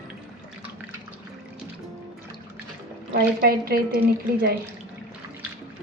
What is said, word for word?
White white રહે તે નીકળી જાય.